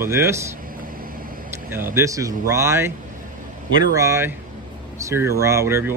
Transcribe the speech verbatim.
This, uh, this is rye, winter rye, cereal rye, whatever you want.